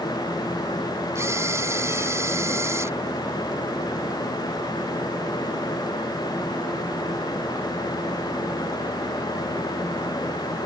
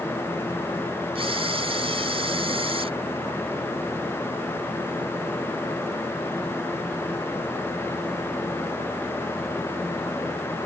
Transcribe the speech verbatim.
(no speech)